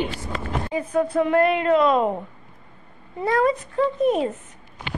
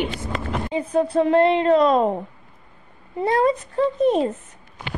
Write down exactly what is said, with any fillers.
It's a tomato. No, it's cookies.